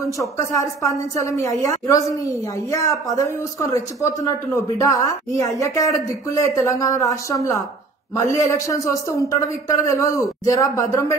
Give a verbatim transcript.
నుంచి ఒక్కసారి స్పందించాలి మీ అయ్యా. ఈ రోజు నీ అయ్యా పదవి చూసుకొని రెచ్చిపోతున్నట్టు నువ్వు బిడ్డ, నీ అయ్యకేడ దిక్కులే తెలంగాణ రాష్ట్రంలో. మళ్ళీ ఎలక్షన్స్ వస్తూ ఉంటాడో విక్తాడో తెలియదు. జరా భద్రం